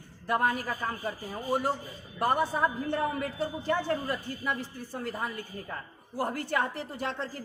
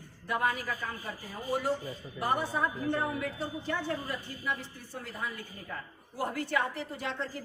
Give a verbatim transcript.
दबाने का काम करते हैं वो लोग। बाबा साहब भीमराव अम्बेडकर को क्या जरूरत थी इतना विस्तृत संविधान लिखने का? वह भी चाहते तो जाकर के